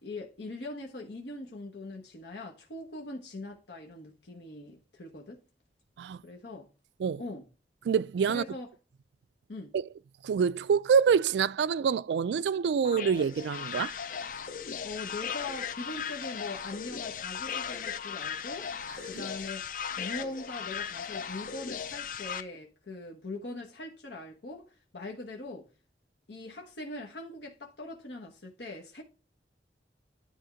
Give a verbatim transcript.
일 년에서 이 년 정도는 지나야 초급은 지났다 이런 느낌이 들거든. 아, 그래서 어. 어 근데 미안하다. 그래서 음 그, 그 초급을 지났다는 건 어느 정도를 얘기를 하는 거야? 어, 내가 기본적인 뭐 안녕할 자기소개할 줄 알고, 그 다음에 무언가 내가 가서 물건을 살 때 그 물건을 살 줄 알고, 말 그대로 이 학생을 한국에 딱 떨어뜨려 놨을 때